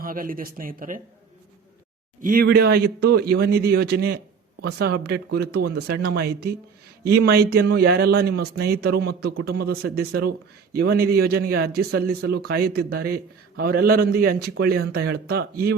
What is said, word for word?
ಆಗಲಿದೆ ಸ್ನೇಹಿತರೆ. ಈ ವಿಡಿಯೋ ಆಗಿತ್ತು ಯುವ ನಿಧಿ ಯೋಜನೆ ಹೊಸ ಅಪ್ಡೇಟ್ ಕುರಿತು ಒಂದು ಸಣ್ಣ ಮಾಹಿತಿ. ಈ ಮಾಹಿತಿಯನ್ನು ಯಾರೆಲ್ಲ ನಿಮ್ಮ ಸ್ನೇಹಿತರು ಮತ್ತು ಕುಟುಂಬದ ಸದಸ್ಯರು ಯುವ ನಿಧಿ ಯೋಜನೆಗೆ ಅರ್ಜಿ ಸಲ್ಲಿಸಲು ಕಾಯುತ್ತಿದ್ದಾರೆ ಅವರೆಲ್ಲರೊಂದಿಗೆ ಹಂಚಿಕೊಳ್ಳಿ ಅಂತ ಹೇಳ್ತಾ ಈ